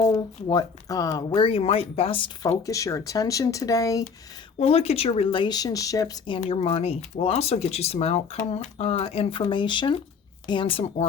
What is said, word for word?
what, uh, where you might best focus your attention today. We'll look at your relationships and your money. We'll also get you some outcome uh, information and some